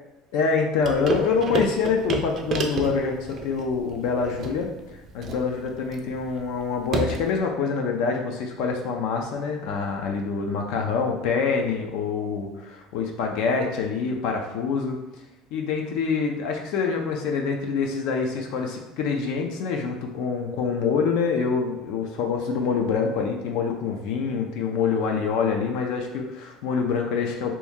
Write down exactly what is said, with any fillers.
É, então, eu, eu não conhecia, né, pelo fato do, do Guarujá só ter o, o Bela Júlia, mas o Bela Júlia também tem uma, uma boa. Acho que é a mesma coisa, na verdade, você escolhe a sua massa, né, a, ali do, do macarrão, o penne, ou o espaguete ali, o parafuso. E dentre, acho que você já conheceu, né, dentre desses daí você escolhe esses ingredientes, né, junto com, com o molho, né, eu, eu só gosto do molho branco ali, tem molho com vinho, tem o molho alho e óleo ali, mas acho que o molho branco ali acho que é o